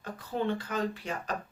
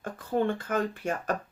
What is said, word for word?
a cornucopia, a